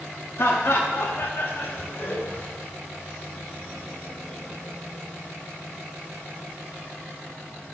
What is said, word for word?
(no speech)